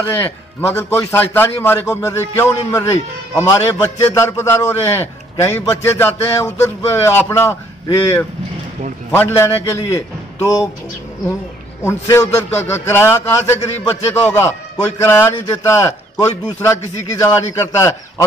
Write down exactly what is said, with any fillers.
रहे हैं मगर कोई सहायता नहीं हमारे को मिल रही। क्यों नहीं मिल रही? हमारे बच्चे दरपदार हो रहे हैं। कहीं बच्चे जाते हैं उधर अपना फंड लेने के लिए, तो उनसे उधर किराया कहाँ से गरीब बच्चे का होगा? कोई किराया नहीं देता है, कोई दूसरा किसी की जगह नहीं करता है।